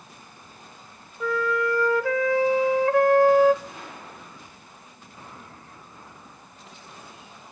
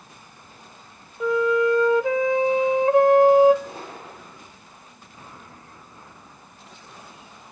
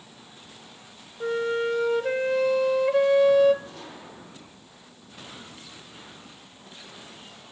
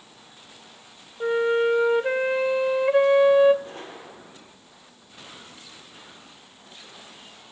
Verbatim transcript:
(no speech)